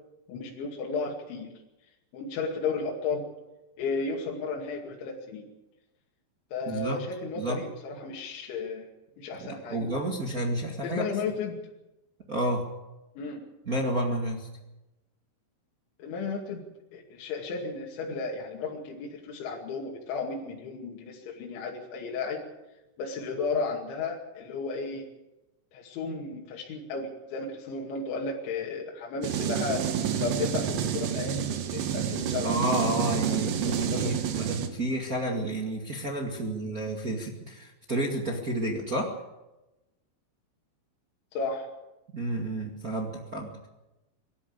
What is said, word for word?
ومش بيوصل لها كتير، وشارك في دوري الابطال يوصل مره نهائي كل ثلاث سنين. بالظبط فشايف ان هو فريق بالظبط بصراحه مش مش احسن حاجه. وجا بص مش مش احسن حاجه المان بس. يونايتد اه امم ماله بقى المان يونايتد. المان يونايتد شا- شايف ان السبله يعني برغم كميه الفلوس اللي عندهم وبيدفعوا مية مليون جنيه استرليني عادي في اي لاعب، بس الاداره عندها اللي هو ايه، تحسهم فاشلين قوي. زي ما كريستيانو رونالدو قال لك آه، حمام السباحه تربيتها في البطوله الاهلي في اه ألفين وسبعة. اه يعني في في خلل، يعني في خلل في ال- في في, في طريقه التفكير ديت، صح؟ صح. امم فهمتك فهمتك.